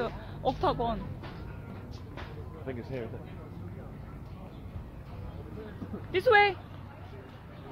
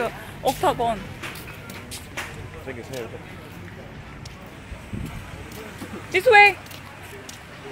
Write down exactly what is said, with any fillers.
옥타곤. This way.